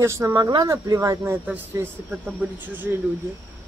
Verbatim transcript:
Конечно, могла наплевать на это все, если бы это были чужие люди.